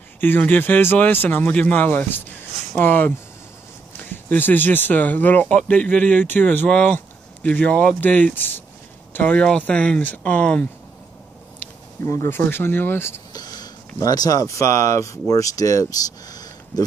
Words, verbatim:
He's gonna give his list, and I'm gonna give my list. Uh, this is just a little update video too, as well. Give y'all updates, tell y'all things. Um, you wanna go first on your list? My top five worst dips. The